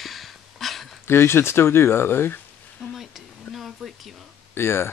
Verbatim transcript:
Yeah, you should still do that though. I might do. No, I've woke you up. Yeah.